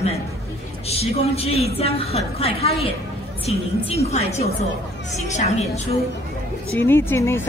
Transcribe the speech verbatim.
们，时光之翼将很快开演，请您尽快就座欣赏演出。请你尽力。